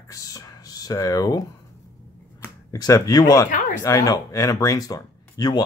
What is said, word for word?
So, except you want, I know, and a brainstorm. You want.